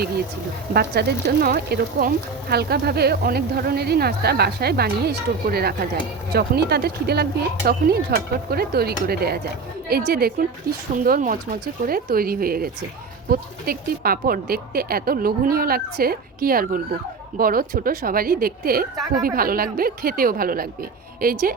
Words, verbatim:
গিয়েছিল। বাচ্চাদের জন্য এরকম হালকাভাবে অনেক ধরনেরই নাস্তা বাসায় বানিয়ে স্টোর করে রাখা যায়। যখনই তাদের খিদে লাগবে তখনই ঝটপট করে তৈরি করে দেওয়া যায়। এই যে দেখুন কি সুন্দর মচমচে করে তৈরি হয়ে গেছে। প্রত্যেকটি পাঁপড় দেখতে এত লোভনীয় লাগছে কি আর বলবো। বড় ছোট সবারই দেখতে খুবই ভালো লাগবে, খেতেও ভালো লাগবে। এই যে